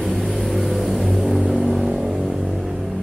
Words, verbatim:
(no speech)